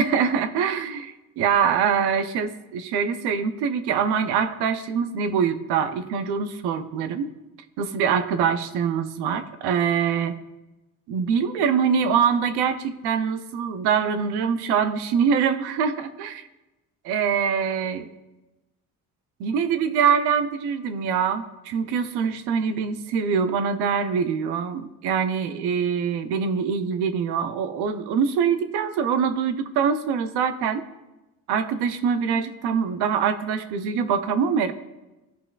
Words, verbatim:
Ya, eee, şös şöyle söyleyeyim, tabii ki ama hani arkadaşlığımız ne boyutta? İlk önce onu sorgularım. Nasıl bir arkadaşlığımız var? Eee, bilmiyorum hani o anda gerçekten nasıl davranırım şu an düşünüyorum. Eee, yine de bir değerlendirirdim ya. Çünkü sonuçta hani beni seviyor, bana değer veriyor. Yani eee, benimle ilgileniyor. O, o- onu söyledikten sonra, ona duyduktan sonra zaten arkadaşıma birazcık tam daha arkadaş gözüyle bakamam.